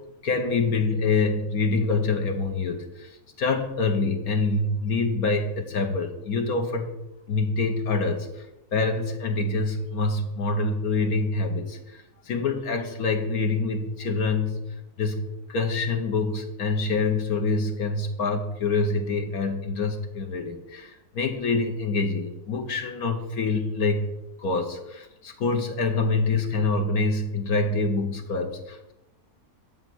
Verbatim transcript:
can we build a reading culture among youth? Start early and lead by example. Youth often imitate adults. Parents and teachers must model reading habits. Simple acts like reading with children, discussion books, and sharing stories can spark curiosity and interest in reading. Make reading engaging. Books should not feel like chores. Schools and communities can organize interactive books clubs